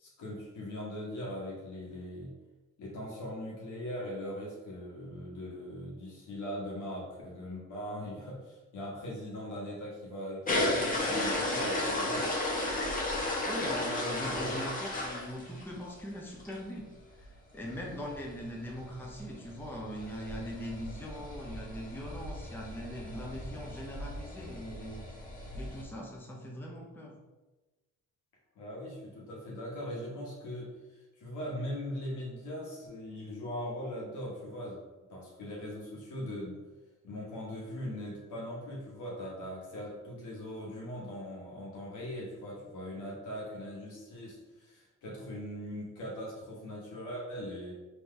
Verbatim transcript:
ce que tu viens de dire avec les, les, les tensions nucléaires et le risque de d'ici là, demain, après-demain, il y a, il y a un président d'un État qui va, qui va exploser, et cetera. Oui, euh, le projet force, il faut tout fait basculer sur Terre. Et même dans les, les- les démocraties, tu vois, il y a, il y a des divisions, il y a des violences, il y a de, de- de la méfiance généralisée. Et, et tout ça, ça, ça fait vraiment peur. Ah oui, je suis tout à fait d'accord et je pense que, tu vois, même les médias, c'est- ils jouent un rôle là-dedans, tu vois, parce que les réseaux sociaux, de, de mon point de vue, n'aident pas non plus, tu vois, tu as, accès à toutes les horreurs du monde en, en temps réel, tu vois, tu vois une attaque, une injustice, peut-être une, une catastrophe naturelle